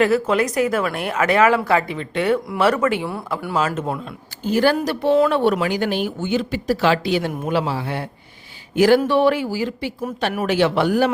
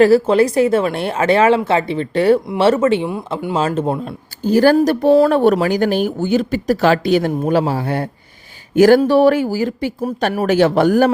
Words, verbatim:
பிறகு கொலை செய்தவனை அடையாளம் காட்டிவிட்டு மறுபடியும் அவன் மாண்டு போனான். இறந்து போன ஒரு மனிதனை உயிர்ப்பித்து காட்டியதன் மூலமாக இறந்தோரை உயிர்ப்பிக்கும் தன்னுடைய வல்லமை